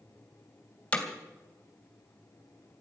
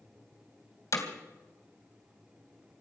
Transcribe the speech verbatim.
(no speech)